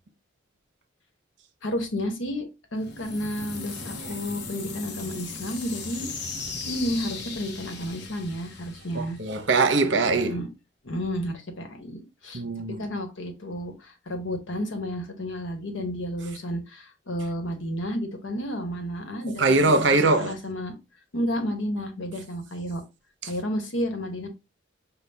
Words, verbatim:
Harusnya sih, eee, karena base aku pendidikan agama Islam, jadi ini harusnya pendidikan agama Islam ya, harusnya. Oke, P.A.I P.A.I. Mhm, mmm, harusnya P.A.I. Tapi Hmm. karena waktu itu rebutan sama yang satunya lagi dan dia lulusan, eee, Madinah gitu kan, ya mana Oh, ada Kairo bisa Kairo. sekelas sama enggak Madinah, beda sama Kairo. Kairo Mesir, Madinah